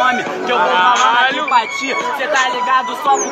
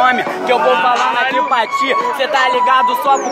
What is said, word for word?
Que eu vou falando aqui pra ti, cê tá ligado só por